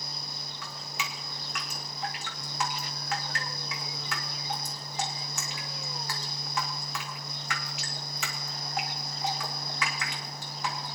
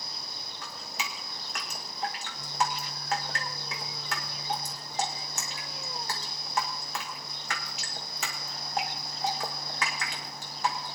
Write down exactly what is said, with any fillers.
(no speech)